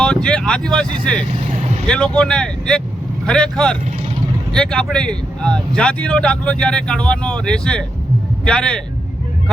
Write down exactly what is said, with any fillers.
જે આદિવાસી છે એ લોકોને એક ખરેખર એક આપણી જાતિનો દાખલો જ્યારે કાઢવાનો રહેશે ત્યારે